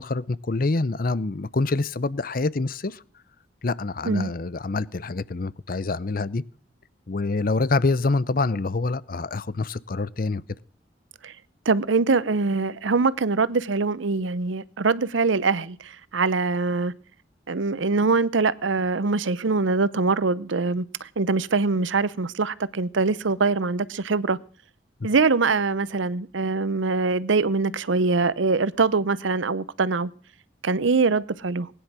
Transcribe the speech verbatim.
أتخرّج من الكلية إن أنا ما أكونش لسه بابدأ حياتي من الصفر، لأ أنا إمم. أنا عملت الحاجات اللي أنا كنت عايز أعملها دي، ولو رجع بيّا الزمن طبعًا اللي هو لأ، آخُد نفْس القرار تاني وكده. طَب أنت آآ هُم كان رَد فعلهم إيه؟ يعني رَد فعل الأهل على آمم إن هو أنت لأ، هُم شايفينه إن ده تمرُّد، أنت مش فاهم مش عارف مصلحتك، أنت لسه صغير ما عندكش خبرة، إمم. زعلوا بقى مثلًا، آمم اتضايقوا منّك شوية، آآ ارتضوا مثلًا أو اقتنعوا، كان إيه رَد فعلهم؟